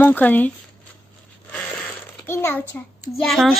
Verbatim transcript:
Monka ne? İnauča. Ja